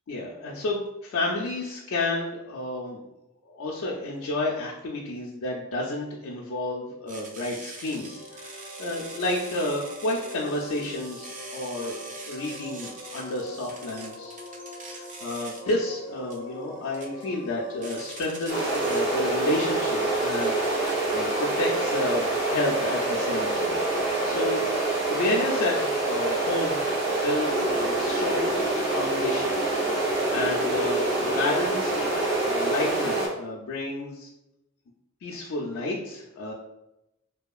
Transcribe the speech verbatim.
Yeah, and so families can um, also enjoy activities that doesn't involve uh, bright screens, uh, like uh, quiet conversations or reading under soft lamps. Uh, this, um, you know, I feel that uh, strengthens uh, the relationships and uh, protects uh, health at the same time. So awareness at uh, home builds a strong foundation, and uh, balanced uh, lighting uh, brings peaceful nights. Uh,